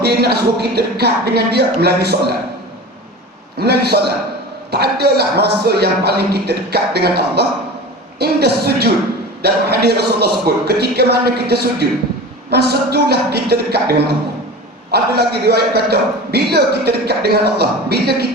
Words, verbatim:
dia nak suruh kita dekat dengan dia melalui solat. Melalui solat. Tak adalah masa yang paling kita dekat dengan Allah inda sujud. Dalam hadis Rasulullah sebut, ketika mana kita sujud, masa itulah kita dekat dengan Allah. Ada lagi riwayat kata, bila kita dekat dengan Allah, bila kita